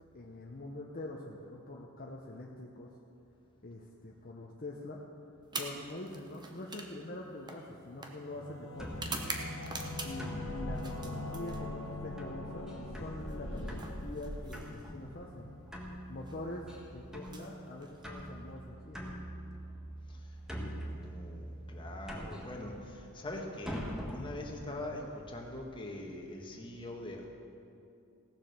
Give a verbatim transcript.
en el mundo entero, sobre todo por los carros eléctricos, este, por los Tesla, pero como dicen, no, no es el primero que lo hace, sino que lo hace mejor. Y, y las tecnologías tecnológicas son las tecnologías que nos hacen. Motores de Tesla a veces son las más sencillas. Claro, bueno, ¿sabes qué? Una vez estaba escuchando que el C E O de